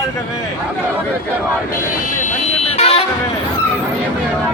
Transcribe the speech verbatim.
வாழ்கவே.